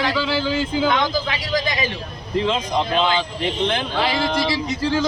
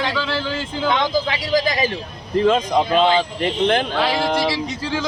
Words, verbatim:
বানাইলো এই সিনেমা তো জাকির ভাই দেখাইলো ভিউয়ার্স আপনারা দেখলেন চিকেন খিচুড়ি